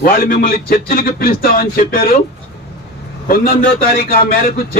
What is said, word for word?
వాళ్ళు మిమ్మల్ని చర్చలకు పిలుస్తామని చెప్పారు. పంతొమ్మిదో తారీఖు ఆ మేరకు